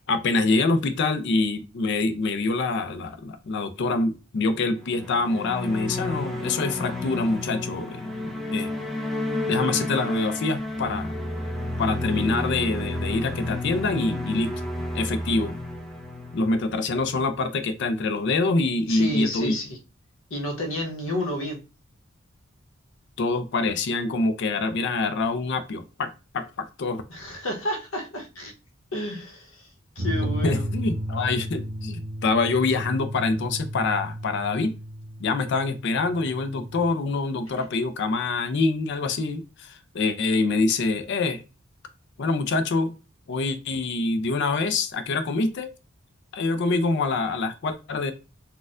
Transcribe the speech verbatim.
Apenas llegué al hospital y me, me vio la, la, la- la doctora, vio que el pie estaba morado y me dice, ah, no, eso es fractura, muchacho. eh, eh, déjame hacerte las radiografías para, para terminar de, de- de ir a que te atiendan y, y listo, efectivo. Los metatarsianos son la parte que está entre los dedos y, y- y Sí, el sí, tobillo. sí. Y no tenían ni uno bien. Todos parecían como que agar- hubieran agarrado un apio. Pac, pac, pac, todos. Qué bueno. Estaba yo, estaba yo viajando para entonces para, para David. Ya me estaban esperando, llegó el doctor, uno, un doctor apellido Camañín, algo así, eh, eh, y me dice, eh, bueno muchacho, hoy de una vez, ¿a qué hora comiste? "Ah, yo comí como a, la- a las cuatro de la tarde".